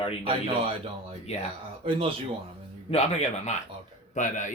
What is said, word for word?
I already know I you know don't. I don't like. Yeah, yeah. Uh, unless you want them. You no, I'm gonna get them on mine. Okay. But uh,